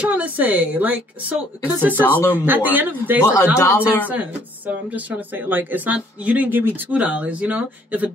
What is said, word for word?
trying to say, like, so because it's, it's a dollar more. At the end of the day, it's a dollar and ten cents. So I'm just trying to say, like, it's not. You didn't give me two dollars. You know, if a